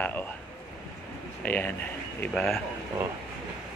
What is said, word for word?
tao. Ayan, diba? Oh,